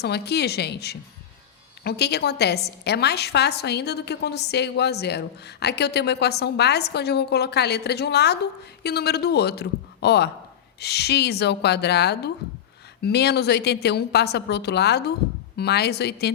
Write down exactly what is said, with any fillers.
aqui, gente, o que que acontece? É mais fácil ainda do que quando C é igual a zero. Aqui eu tenho uma equação básica onde eu vou colocar a letra de um lado e o número do outro. Ó, x ao quadrado menos oitenta e um passa para o outro lado, mais oitenta